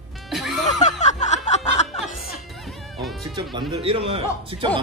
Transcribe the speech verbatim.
어, 직접 만들 이름을 어? 직접 어?